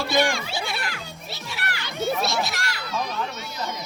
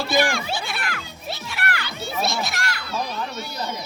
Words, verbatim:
Okay.